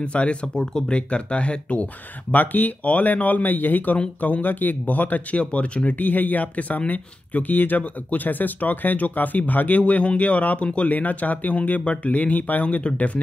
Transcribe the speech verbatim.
इन सारे सपोर्ट को ब्रेक करता है तो। बाकी ऑल एंड ऑल मैं यही करूँ कहूँगा कि एक बहुत अच्छी अपॉर्चुनिटी है ये आपके सामने, क्योंकि ये जब कुछ ऐसे स्टॉक हैं जो काफ़ी भागे हुए होंगे और आप उनको लेना चाहते होंगे बट ले नहीं पाए होंगे, तो डेफिनेटली